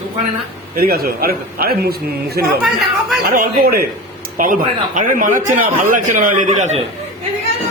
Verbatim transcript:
ওখানে না এদিকে আসো। আরে আরে মুছে নিও, আরে অল্প করে পাগল ভাই, আরে মানাচ্ছে না, ভালো লাগছে না, এদিকে আসো।